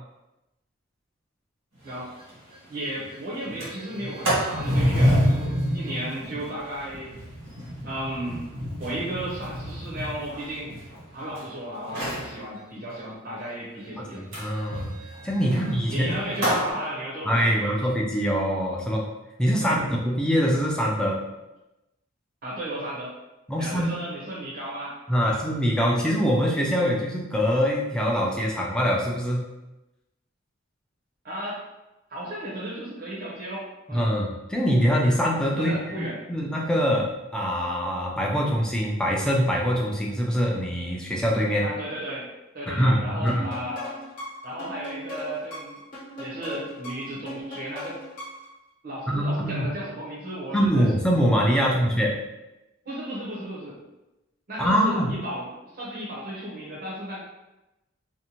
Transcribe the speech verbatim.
然后也我也没有，其实没有看长这个一年就大概，嗯，我一个三四四那样，毕竟他老师说了，我还是喜欢比较喜歡大家比些些。嗯，像你看以前，哎，我要坐飞機哦，是咯，你是三德不畢業的，是不是三德？啊，對，我三德。哦，三德，你是米高嗎？啊，是米高。其實我們學校也就是隔一條老街場罷了，是不是？嗯，这样你看，你三德对是那个啊、百货中心，百盛百货中心是不是？你学校对面？对对对，对。然后啊、然后还有一个就也是女子中学那个老师老师讲的叫什么名字？我圣母圣母玛利亚中学。不是不是不是不是，那个是怡保，算是怡保最出名的，但是那